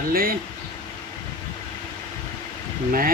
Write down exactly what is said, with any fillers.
ले मैं